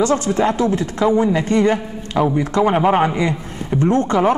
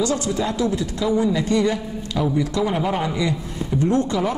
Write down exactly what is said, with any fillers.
الريزلتس بتاعته بتتكون نتيجه او بيتكون عباره عن ايه؟ بلو كلر